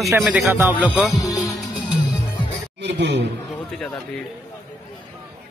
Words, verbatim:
Time में दिखाता हूँ आप लोग को, बहुत ही ज्यादा भीड़।